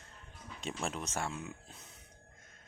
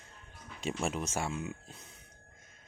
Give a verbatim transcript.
เก็บมาดูซ้